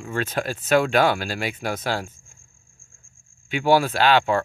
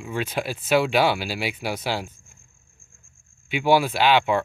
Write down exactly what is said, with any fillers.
it's so dumb and it makes no sense. People on this app are